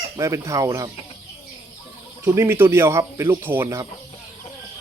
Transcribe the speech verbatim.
แม่เป็นเทานะครับชุดนี้มีตัวเดียวครับเป็นลูกโทนนะครับ